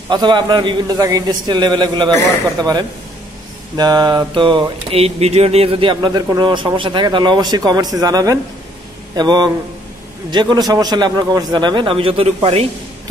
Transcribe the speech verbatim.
অথবা আপনারা বিভিন্ন জায়গায় ইন্ডাস্ট্রিয়াল লেভেলে এগুলো ব্যবহার করতে পারেন। তো এই ভিডিও নিয়ে যদি আপনাদের কোনো সমস্যা থাকে তাহলে অবশ্যই কমেন্টসে জানাবেন, এবং যে কোনো সমস্যা হলে আপনারা কমেন্টসে জানাবেন, আমি যতটুকু পারি